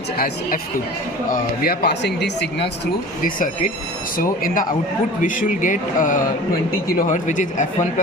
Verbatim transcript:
as F two. Uh, we are passing these signals through this circuit. So in the output we should get uh, twenty kilohertz, which is F one plus